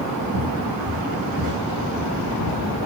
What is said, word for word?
(no speech)